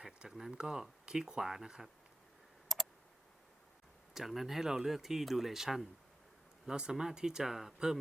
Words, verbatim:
แท็กจากนั้นก็คลิกขวานะครับจากนั้นให้เราเลือกที่ duration เราสามารถที่จะเพิ่ม